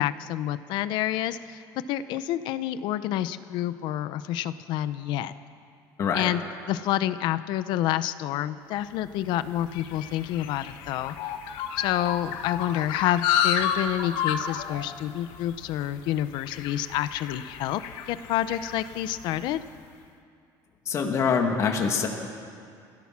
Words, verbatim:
back some wetland areas, but there isn't any organized group or official plan yet. Right. And the flooding after the last storm definitely got more people thinking about it, though. So I wonder, have there been any cases where student groups or universities actually help get projects like these started? So there are actually